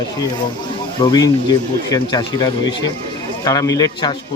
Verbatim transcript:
চাষি এবং প্রবীণ যে বসিয়ান চাষিরা রয়েছে তারা মিলেট চাষ